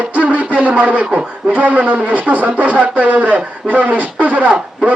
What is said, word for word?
ಹೆಚ್ಚಿನ ರೀತಿಯಲ್ಲಿ ಮಾಡಬೇಕು. ನಿಜವಾಗ್ಲೂ ನಮ್ಗೆ ಎಷ್ಟು ಸಂತೋಷ ಆಗ್ತಾ ಇದೆ ಅಂದ್ರೆ ನಿಜವಾಗ್ಲೂ ಇಷ್ಟು ಜನ